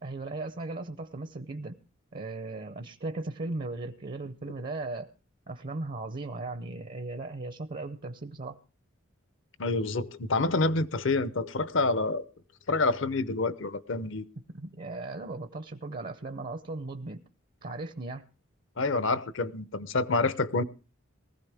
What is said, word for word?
ايوه، لا هي اسماء جلال اصلا بتعرف تمثل جدا. آه انا شفتها كذا فيلم غير غير الفيلم ده. افلامها عظيمه يعني، هي لا هي شاطره قوي في التمثيل بصراحه. ايوه بالظبط. انت عامه يا ابني، انت فين؟ انت اتفرجت على بتتفرج على افلام ايه دلوقتي ولا بتعمل ايه؟ يا انا ما ببطلش اتفرج على افلام، انا اصلا مدمن. تعرفني يعني. ايوه انا عارفك يا ابني، انت من ساعه ما عرفتك وانت